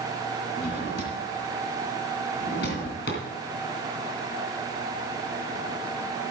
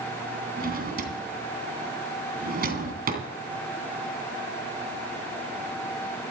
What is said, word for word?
(no speech)